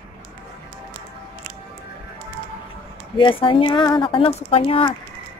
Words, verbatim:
Biasanya anak-anak sukanya